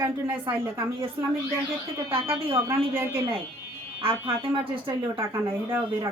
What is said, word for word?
অ্যাকাউন্টে নেয় চার লাখ, আমি ইসলামিক ব্যাংকের থেকে টাকা দিই, অগ্রণী ব্যাংকে নেয়, আর ফাতেমা টেক্সটাইলেও টাকা নেয়, এটাও বেরা